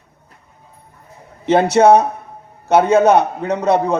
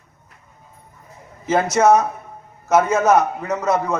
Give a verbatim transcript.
यांच्या कार्याला विनम्र अभिवादन.